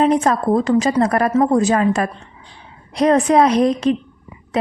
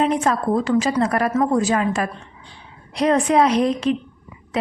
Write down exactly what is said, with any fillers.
आणि चाकू तुमच्यात नकारात्मक ऊर्जा आणतात. हे असे आहे की